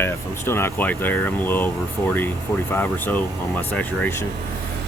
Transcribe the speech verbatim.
I'm still not quite there. I'm a little over forty, forty-five or so on my saturation.